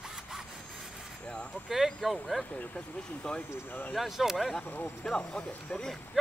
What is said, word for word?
Ja. Oké, okay, go, hè? Oké, okay, we kunnen een beetje een duik geven. Ja, zo, hè? Naar open. Genau, oké. Okay. Okay.